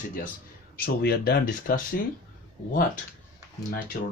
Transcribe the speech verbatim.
procedures. So we are done discussing what natural